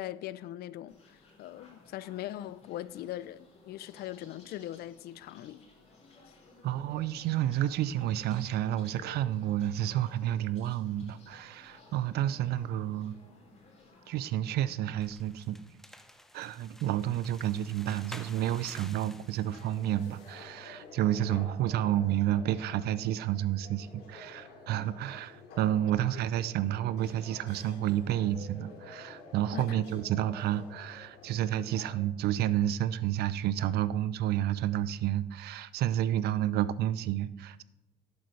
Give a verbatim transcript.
变成那种呃算是没有国籍的人，于是他就只能滞留在机场里。哦，一听说你这个剧情，我想起来了，我是看过的，只是我可能有点忘了。哦，当时那个剧情确实还是挺脑洞就感觉挺大的，就是没有想到过这个方面吧。就这种护照没了被卡在机场这种事情，嗯，我当时还在想他会不会在机场生活一辈子呢，然后后面就知道他就是在机场逐渐能生存下去，找到工作呀，赚到钱，甚至遇到那个空姐，